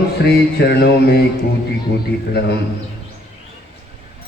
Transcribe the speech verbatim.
श्री चरणों में कोटि कोटि प्रणाम।